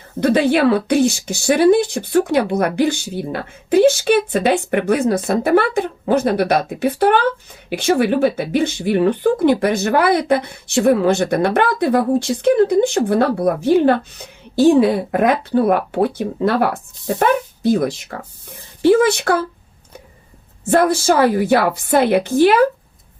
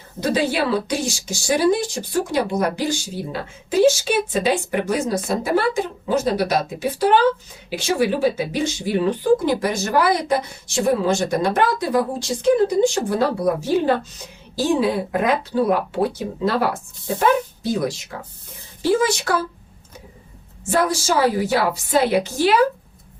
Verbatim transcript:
додаємо трішки ширини, щоб сукня була більш вільна. Трішки – це десь приблизно сантиметр, можна додати півтора. Якщо ви любите більш вільну сукню, переживаєте, що ви можете набрати вагу чи скинути, ну, щоб вона була вільна і не репнула потім на вас. Тепер пілочка. Пілочка. Залишаю я все як є.